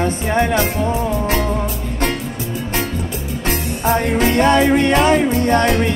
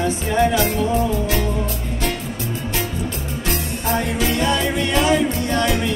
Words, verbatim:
hacia el amor. Ay, ay, ay, ay, ay, ay.